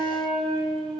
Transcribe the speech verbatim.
(no speech)